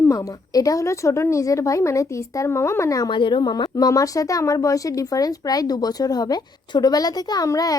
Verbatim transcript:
মামা। এটা হলো ছোটর নিজের ভাই, মানে তিস্তার মামা, মানে আমাদেরও মামা। মামার সাথে আমার বয়সের ডিফারেন্স প্রায় দু বছর হবে। ছোটবেলা থেকে আমরা